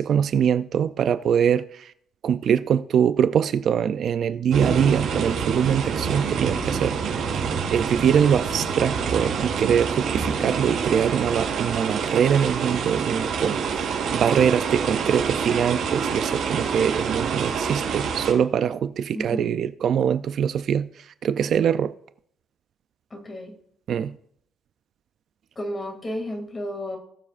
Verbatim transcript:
conocimiento para poder cumplir con tu propósito en, en el día a día, con el volumen de acción que tienes que hacer. El vivir en lo abstracto y querer justificarlo y crear una, una barrera en el mundo, con barreras de concreto gigantes y hacer como que el mundo no existe solo para justificar y vivir cómodo en tu filosofía, creo que ese es el error. Ok. Mm. ¿Como qué ejemplo